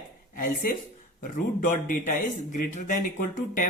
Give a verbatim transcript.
else if root dot data is greater than equal to ten